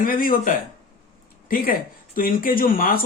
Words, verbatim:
में भी होता है, ठीक है। तो इनके जो मास